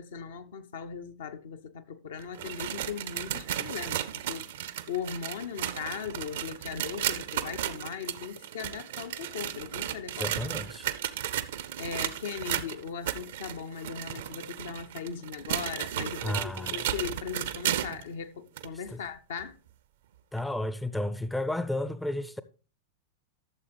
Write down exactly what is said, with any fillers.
você não alcançar o resultado que você está procurando, ou até mesmo ter muitos problemas. O hormônio, no caso, o bloqueador que você vai tomar, ele tem que se adaptar ao seu corpo, ele tem que se adequar ao seu corpo. É, Kennedy, o assunto tá bom, mas eu realmente vou ter que dar uma saída agora, mas eu queria pra gente conversar, conversar, tá? Tá ótimo, então. Fica aguardando pra gente